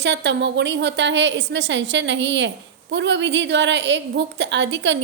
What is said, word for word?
तमोगुणी होता है, इसमें संशय नहीं है। पूर्व विधि द्वारा एक भुक्त आदि का